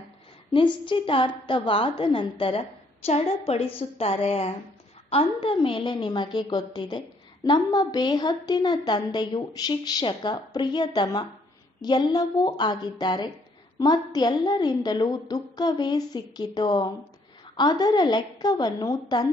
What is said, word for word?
ನಿಶ್ಚಿತಾರ್ಥವಾದ ನಂತರ ಚಡಪಡಿಸುತ್ತಾರೆ. ಅಂದ ಮೇಲೆ ನಿಮಗೆ ಗೊತ್ತಿದೆ, ನಮ್ಮ ಬೇಹದ್ದಿನ ತಂದೆಯು ಶಿಕ್ಷಕ, ಪ್ರಿಯತಮ ಎಲ್ಲವೂ ಆಗಿದ್ದಾರೆ. ಮತ್ತೆಲ್ಲರಿಂದಲೂ ದುಃಖವೇ ಸಿಕ್ಕಿತು. ಅದರ ಲೆಕ್ಕವನ್ನು ತಂದೆ